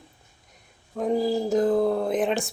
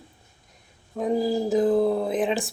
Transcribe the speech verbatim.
ಒಂದು ಎರಡು